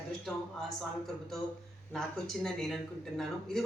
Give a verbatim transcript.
అదృష్టం ఆ స్వామి కృపతో నాకు వచ్చిందని నేను అనుకుంటున్నాను. ఇది